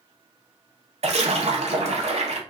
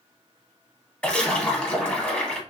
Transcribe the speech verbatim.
(no speech)